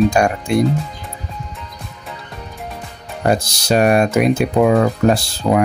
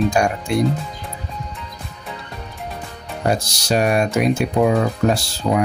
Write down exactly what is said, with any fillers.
thirteen at sa twenty-four plus one